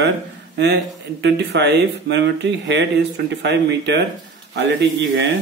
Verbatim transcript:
uh, twenty-five, magnetometric head is twenty-five meter already given.